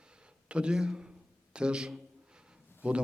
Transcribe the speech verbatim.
тоді теж